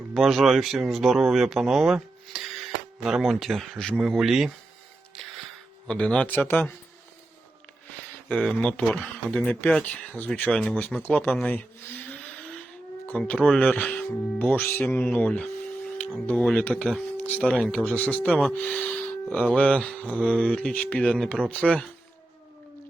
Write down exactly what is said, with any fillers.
Бажаю всім здоров'я, панове. На ремонті Жмигулі одинадцята. Мотор один і п'ять, звичайний восьмиклапанний. Контролер Bosch сім нуль. Доволі таки старенька вже система. Але річ піде не про це.